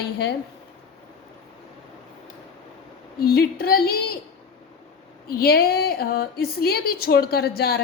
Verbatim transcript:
है लिटरली ये इसलिए भी छोड़कर जा रहे